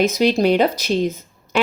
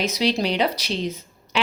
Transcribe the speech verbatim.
sweet made of cheese.